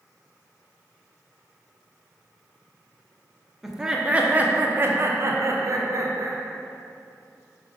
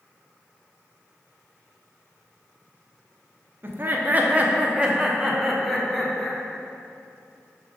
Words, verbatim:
(no speech)